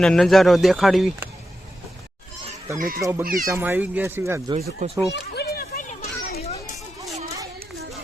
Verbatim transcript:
નજારો દેખાડવી તો મિત્રો બગીચામાં આવી ગયા છીએ, જોઈ શકો છો